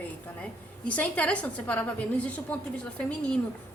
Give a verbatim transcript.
Isso é interessante você parar pra ver. Não existe o ponto de vista feminino